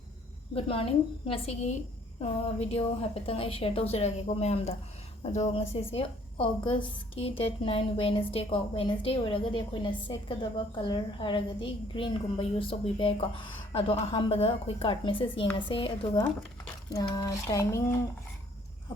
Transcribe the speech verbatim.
Good morning. Ngasigi video hapetang I share tawzirage ko mayamda. Ado ngasi se August ki date nine Wednesday ko Wednesday oragadi akoina set kadaba color haragadi green gumba use tobibe ko. Ado ahambada akoi card message yengase aduga timing